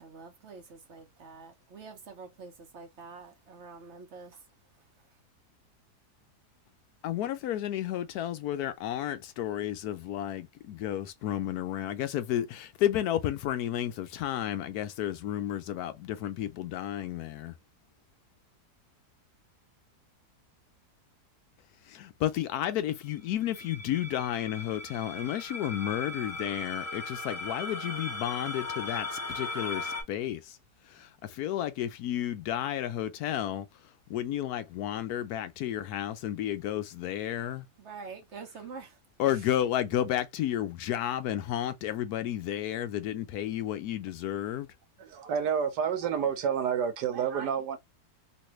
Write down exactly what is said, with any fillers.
I love places like that. We have several places like that around Memphis. I wonder if there's any hotels where there aren't stories of, like, ghosts roaming around. I guess if, it, if they've been open for any length of time, I guess there's rumors about different people dying there. But the eye that if you, even if you do die in a hotel, unless you were murdered there, it's just like, why would you be bonded to that particular space? I feel like if you die at a hotel, wouldn't you, like, wander back to your house and be a ghost there? Right, go somewhere. Or go, like, go back to your job and haunt everybody there that didn't pay you what you deserved? I know, if I was in a motel and I got killed, I would not want...